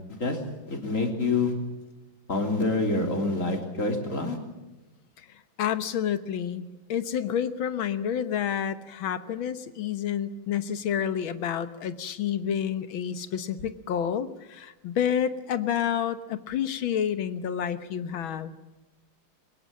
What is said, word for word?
Does it make you ponder your own life choice a lot? Absolutely. It's a great reminder that happiness isn't necessarily about achieving a specific goal, but about appreciating the life you have.